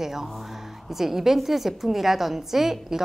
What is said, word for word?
돼요. 아. 이제 이벤트 제품이라든지 이런